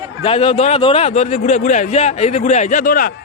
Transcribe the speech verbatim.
যা যা দৌড়া দৌড়া দৌড়ে ঘুরে ঘুরে আয় যা এই ঘুরে আয় যা দৌড়া